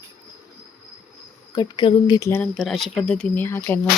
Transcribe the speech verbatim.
cut करून घेतल्यानंतर अशा पद्धतीने हा कॅनव्हास